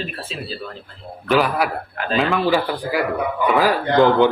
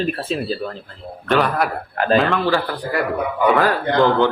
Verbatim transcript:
Dikasih nih jadwalnya. Jelas ada. ada. Memang ya? Udah tersedia. Sebenarnya Bogor